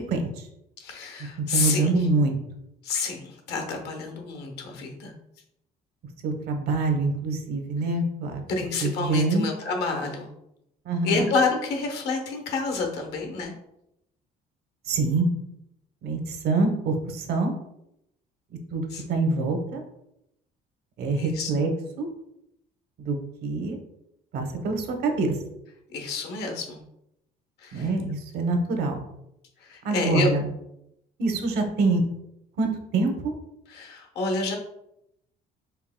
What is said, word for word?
Frequente. Sim, Incomodando muito. sim, tá atrapalhando muito a vida. O seu trabalho inclusive, né, claro, porque Principalmente o também meu trabalho. E é Aham. claro que reflete em casa também, né. Sim, mente sã, corpo são, e tudo que está em volta é Isso. reflexo do que passa pela sua cabeça. Isso mesmo. Né, isso é natural. É, eu Agora, isso já tem quanto tempo? Olha, já